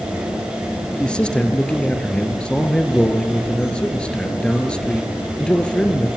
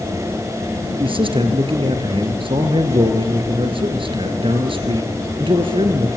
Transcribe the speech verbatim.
The sister, looking at him, saw him go into the church step down the street into the filling